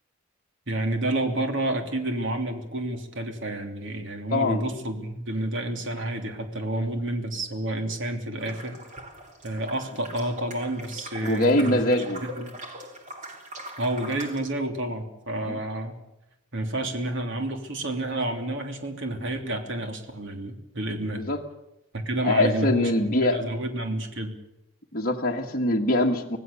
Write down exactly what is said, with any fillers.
يعني ده لو بره أكيد المعاملة بتكون مختلفة، يعني يعني هما طبعا. بيبصوا إن ده إنسان عادي حتى لو هو مدمن، بس هو إنسان في الآخر. آه، أخطأ أه طبعا، بس آه، وجاي مش بمزاجه. اه وجاي بمزاجه طبعا. ف ما ينفعش إن احنا نعامله، خصوصا إن احنا لو عملناه وحش ممكن هيرجع تاني أصلا لل... للإدمان. بالظبط. فكده ما هيحس ان عالجناهوش، كده البيئه، زودنا المشكلة. بالظبط هيحس ان البيئه مش